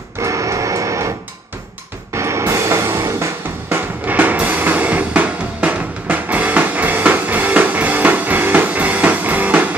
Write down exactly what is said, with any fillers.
(no speech)